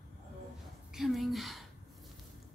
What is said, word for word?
Coming.